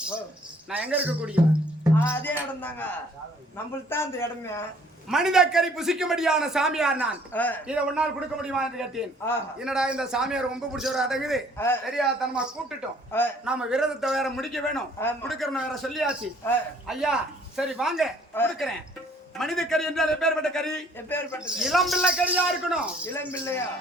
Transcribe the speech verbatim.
நான் எங்க இருக்க கூடிய அதே இடம் தாங்க. நம்மளுக்கு தான் அந்த இடமே. மனிதக்கரை புசிக்கும்படியான சாமியார் நான். இதை ஒன்னால் கொடுக்க முடியுமா என்று கேட்டேன். என்னடா இந்த சாமியார் ரொம்ப பிடிச்ச ஒரு அடங்குது, தெரியாதனமா கூப்பிட்டுட்டோம், நாம விரதத்தை வேற முடிக்க வேணும், கொடுக்கறன வேற சொல்லியாச்சு. ஐயா சரி வாங்க கொடுக்கிறேன். மனித கறி என்றால் எப்பேற்பட்ட கறி? எப்பேற்பட்ட இளம்பிள்ளை கறியா இருக்கணும். இளம்பிள்ளையா?